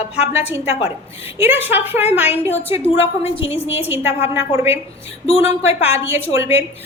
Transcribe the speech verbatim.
ভাবনা চিন্তা করে। এরা সবসময় মাইন্ডে হচ্ছে দু রকমের জিনিস নিয়ে চিন্তা ভাবনা করবে, দু নৌকায় পা দিয়ে চলবে।